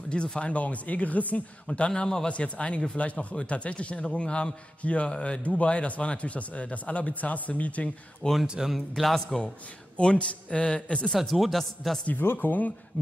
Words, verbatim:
Diese Vereinbarung ist eh gerissen. Und dann haben wir, was jetzt einige vielleicht noch äh, tatsächlich in Erinnerung haben, hier äh, Dubai, das war natürlich das, äh, das allerbizarrste Meeting, und ähm, Glasgow. Und äh, es ist halt so, dass, dass die Wirkung